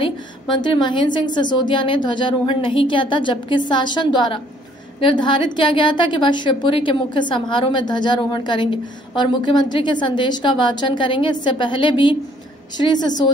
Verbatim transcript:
मंत्री महेंद्र सिंह सिसोदिया ने ध्वजारोहण नहीं किया था, जबकि शासन द्वारा निर्धारित किया गया था कि वह शिवपुरी के मुख्य समारोह में ध्वजारोहण करेंगे और मुख्यमंत्री के संदेश का वाचन करेंगे। इससे पहले भी श्री सिसोदिया